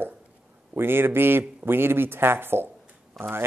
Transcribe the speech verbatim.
We need to be, we need to be tactful. Uh,